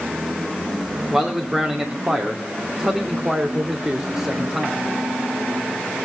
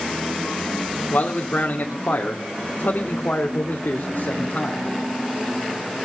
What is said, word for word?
While it was browning at the fire, Tubby inquired for his beers a second time.